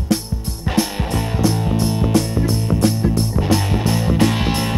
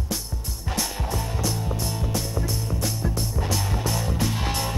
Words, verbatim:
(no speech)